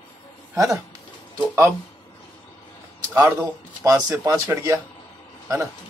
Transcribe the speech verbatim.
है ना। तो अब काट दो, पांच से पांच कट गया है ना,